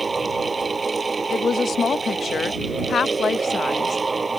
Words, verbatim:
It was a small picture, half life-size,